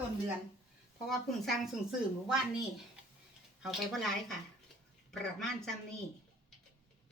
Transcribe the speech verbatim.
ต้นเดือนเพราะว่าเพิ่งสร้างสื่อๆหมู่บ้านนี่เอาไปบ่หลายค่ะประมาณซ้ำนี่